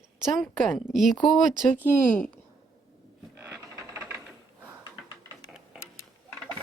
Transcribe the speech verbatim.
잠깐, 이거 저기